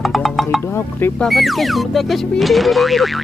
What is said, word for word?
Udah mari doang, terima kan guys, mulut guys,